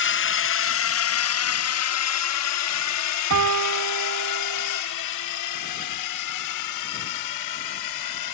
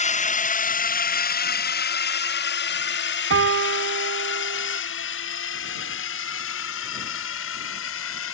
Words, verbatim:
(no speech)